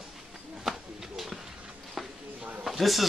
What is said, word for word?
This is